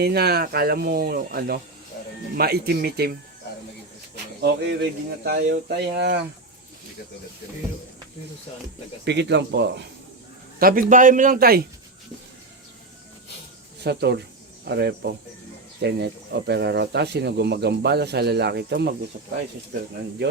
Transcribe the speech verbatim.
Na akala mo ano, maitim-itim. Okay, ready na tayo, tay ha. Pikit lang po. Kapit bahay mo lang, tay. Sator, Arepo, Tenet, Opera Rota. Sino gumagambala sa lalaki to? Mag-usap tayo sa Spirit ng Diyos.